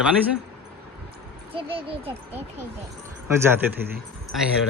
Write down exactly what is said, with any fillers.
જવાની છે જાતે થઈ જાય જાતે થઈ જાય આ હેડ